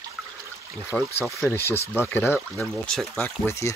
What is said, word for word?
Well folks, I'll finish this bucket up and then we'll check back with you.